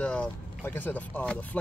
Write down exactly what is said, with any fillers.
Uh, like I said, the, uh, the flame